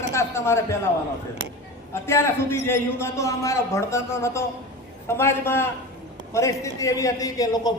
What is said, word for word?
પ્રકાશ તમારે ફેલાવવાનો છે. અત્યાર સુધી જે યુગ હતો અમારો ભણતરનો નહોતો, સમાજમાં પરિસ્થિતિ એવી હતી કે લોકો